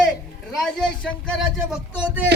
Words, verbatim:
राजे शंकराचे भक्त होते.